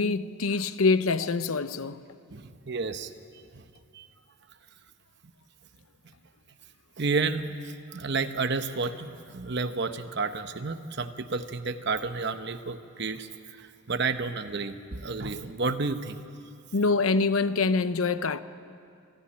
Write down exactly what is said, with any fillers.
We teach great lessons also. Yes, even like adults watch love watching cartoons. You know, some people think that cartoon is only for kids, but I don't agree. Agree. What do you think? No, anyone can enjoy cartoons.